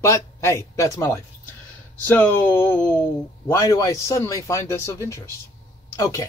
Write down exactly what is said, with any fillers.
But hey, that's my life. So why do I suddenly find this of interest? Okay,